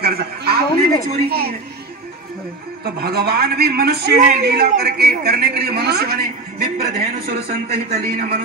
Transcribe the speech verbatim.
आपने भी चोरी की है तो भगवान भी मनुष्य है, लीला करके करने के लिए मनुष्य बने। विप्रधेनु सुर संत हित लीन मनुष्य